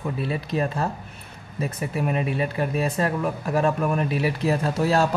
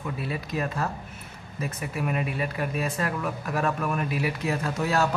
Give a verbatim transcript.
को डिलीट किया था, देख सकते हैं मैंने डिलीट कर दिया। ऐसे अगर आप लोगों ने डिलीट किया था तो यहाँ पर